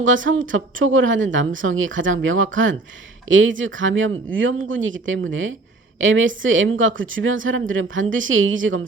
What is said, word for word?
과 성접촉을 하는 남성이 가장 명확한 에이즈 감염 위험군이기 때문에 엠에스엠과 그 주변 사람들은 반드시 에이즈 검사